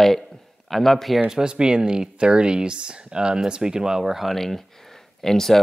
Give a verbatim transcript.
I'm up here, I'm supposed to be in the thirties um, this weekend while we're hunting, and so